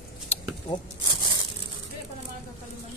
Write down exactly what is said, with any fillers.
Oh.